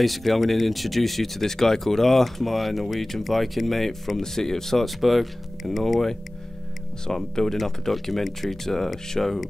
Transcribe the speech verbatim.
Basically, I'm going to introduce you to this guy called R, my Norwegian Viking mate from the city of Sarpsborg in Norway. So I'm building up a documentary to show